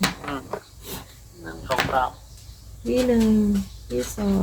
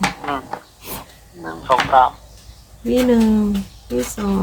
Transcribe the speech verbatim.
หนึ่งหนึ่งสองสามที่หนึ่งที่สอง